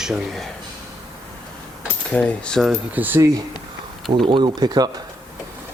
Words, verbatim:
Show you. Okay, so you can see all the oil pickup